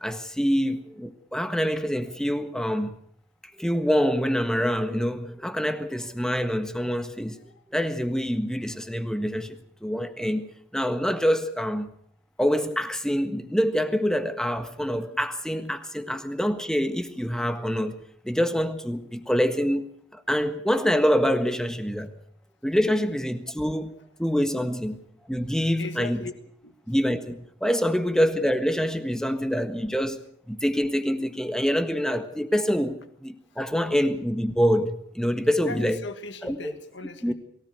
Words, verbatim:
I see how can I make person feel um feel warm when I'm around. You know, how can I put a smile on someone's face? That is the way you build a sustainable relationship to one end. Now, not just um always asking. No, there are people that are fond of asking, asking, asking. They don't care if you have or not. They just want to be collecting. And one thing I love about relationship is that relationship is a two two way something. You give and you take, give and take. Why some people just feel that relationship is something that you just be taking, taking, taking, and you're not giving out. The person will the, at one end will be bored. You know, the person will be Kind of like, selfish intent, honestly.